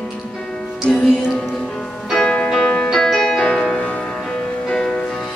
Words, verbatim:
Do you?